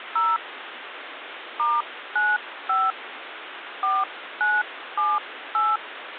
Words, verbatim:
(no speech)